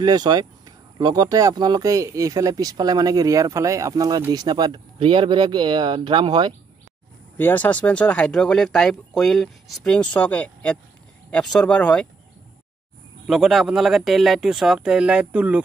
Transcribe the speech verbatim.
less হয় লগতে আপোনালোকে এইফালে পিছফালে মানে কি ৰিয়াৰ ফালে আপোনালোকে দিছ নাপায় ৰিয়াৰ ব্ৰেক ড্ৰাম হয় ৰিয়াৰ সাসপেনশন হাইড্ৰলিক টাইপ কইল স্প্ৰিং শক এবসৰ্বাৰ হয় লগতে আপোনালোকে টেইল লাইটটো শক টেইল লাইটটো লুক